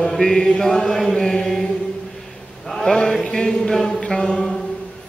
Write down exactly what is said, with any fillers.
Be thy name, thy kingdom come,